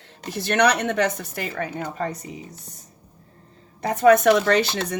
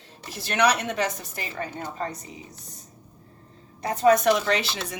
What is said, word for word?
because you're not in the best of state right now, Pisces. That's why celebration is in